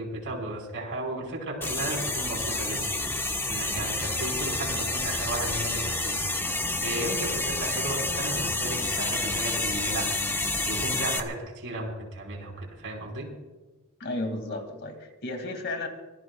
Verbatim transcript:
بتاخدوا أسلحة، والفكرة كلها تكون بسيطة جدا. يعني ترتيب كل حاجة بتكون آخر واحد ماشي هي فكرة حلوة، بس أنا بالنسبة لي الساحة اللي لا يكون فيها حاجات كتيرة ممكن تعملها وكده، فاهم قصدي؟ ايوه بالظبط. طيب هي في فعلا